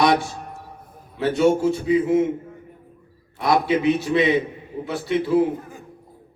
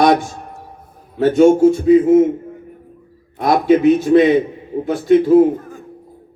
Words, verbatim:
आज मैं जो कुछ भी हूँ आपके बीच में उपस्थित हूँ,